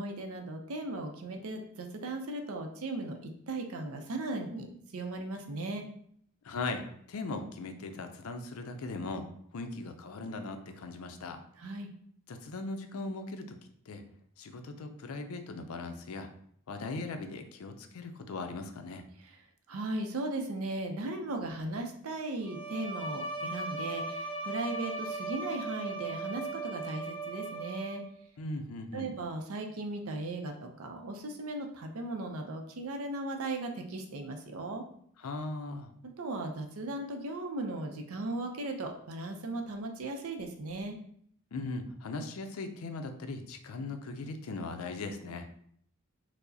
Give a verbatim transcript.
思い出などテーマを決めて雑談するとチームの一体感がさらに強まりますね。はい。テーマを決めて雑談するだけでも雰囲気が変わるんだなって感じました。はい。雑談の時間を設けるときって、仕事とプライベートのバランスや話題選びで気をつけることはありますかね？はい、そうですね。誰もが話したいテーマを選んで、プライベートすぎない範囲で話すことが大切ですね。うんうんうん。例えば、最近見た映画とか、おすすめの食べ物など、気軽な話題が適していますよ。はあ。あとは雑談と業務の時間を分けるとバランスも保ちやすいですね。うんうん。話しやすいテーマだったり、時間の区切りっていうのは大事ですね。